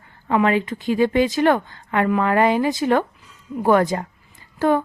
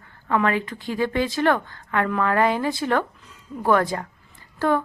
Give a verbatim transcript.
আমার একটু খিদে পেয়েছিল আর মারা এনেছিল গজা। তো